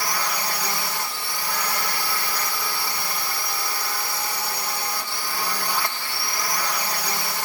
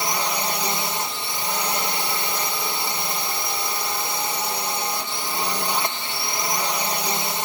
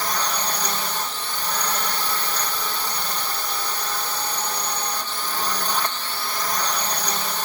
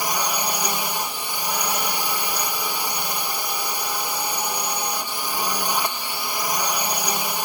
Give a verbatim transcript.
(no speech)